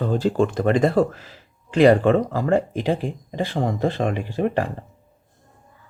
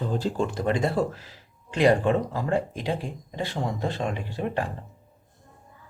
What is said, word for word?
সহজে করতে পারি। দেখো ক্লিয়ার করো, আমরা এটাকে একটা সমান্তরাল সরলরেখা হিসেবে টানলাম।